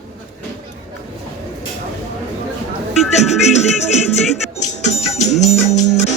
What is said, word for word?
(no speech)